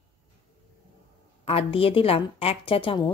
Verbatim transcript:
আর দিয়ে দিলাম এক চা চামচ